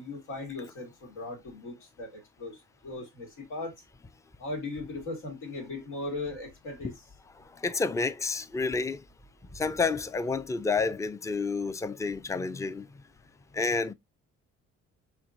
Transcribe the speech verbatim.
Do you find yourself drawn to books that explore those messy parts, or do you prefer something a bit more uh, expertise? It's a mix, really. Sometimes I want to dive into something challenging, and